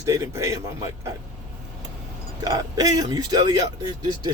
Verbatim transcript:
They didn't pay him. I'm like, God, God damn, you still out this this.